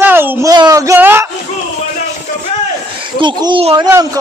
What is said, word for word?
Tahu moga kuku orang